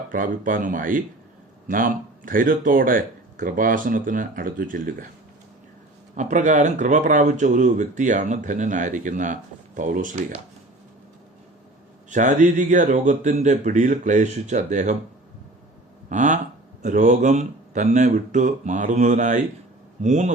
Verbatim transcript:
പ്രാപിപ്പാനുമായി നാം ധൈര്യത്തോടെ കൃപാസനത്തിന് അടുത്തു ചെല്ലുക. അപ്രകാരം കൃപ പ്രാപിച്ച ഒരു വ്യക്തിയാണ് ധന്യനായിരിക്കുന്ന പൗലോസ്ലീഹ. ശാരീരിക രോഗത്തിന്റെ പിടിയിൽ ക്ലേശിച്ച അദ്ദേഹം ആ രോഗം തന്നെ വിട്ടു മാറുന്നതിനായി മൂന്ന്